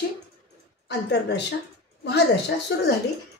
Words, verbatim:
आंतरदशा महादशा सुरू झाली